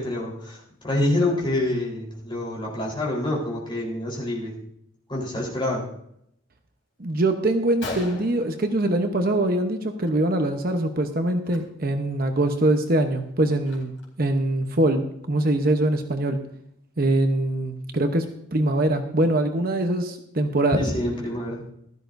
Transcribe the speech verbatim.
pero por ahí dijeron que lo, lo aplazaron, ¿no? Como que no iba a salir cuando estaba esperado. Yo tengo entendido, es que ellos el año pasado habían dicho que lo iban a lanzar supuestamente en agosto de este año, pues en, en fall, ¿cómo se dice eso en español? En, creo que es primavera, bueno, alguna de esas temporadas. Sí, sí, en primavera.